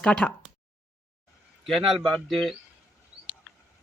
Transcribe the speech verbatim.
કાંઠા. કેનાલ બાબતે